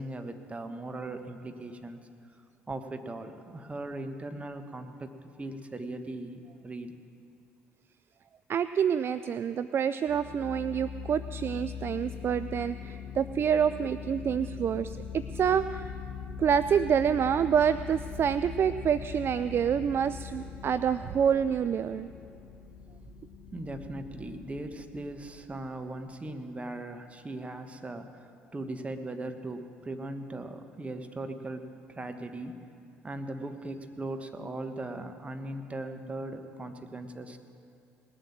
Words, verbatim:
with the moral implications of it all. Her internal conflict feels really real. I can imagine the pressure of knowing you could change things, but then the fear of making things worse. It's a classic dilemma, but the scientific fiction angle must add a whole new layer. Definitely. There's this uh, one scene where she has uh, to decide whether to prevent uh, a historical tragedy, and the book explores all the unintended consequences.